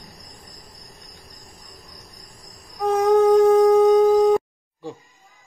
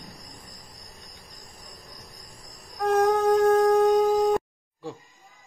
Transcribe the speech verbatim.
Go.